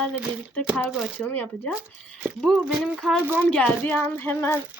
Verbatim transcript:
birlikte kargo açılımı yapacağım. Bu benim kargom geldi. Yani hemen